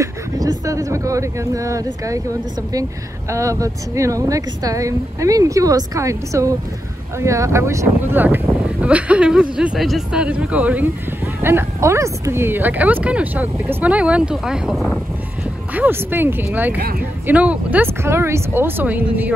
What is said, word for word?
I just started recording and uh, this guy, he wanted something, uh, but you know, next time. I mean, he was kind, so uh, yeah, I wish him good luck. But it was just, I just started recording, and honestly, like, I was kind of shocked because when I went to IHOP, I was thinking, like, you know, there's calories also in New York.